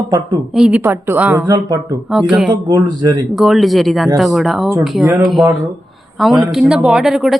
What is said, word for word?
పట్టు, ఇది పట్టు ఒరిజినల్ పట్టు, ఇదంతా గోల్డ్ జరీ, గోల్డ్ జరీ ఇదంతా కూడా. Okay border. అవును, కింద బార్డర్ కూడా